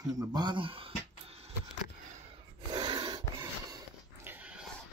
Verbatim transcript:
clean the bottom.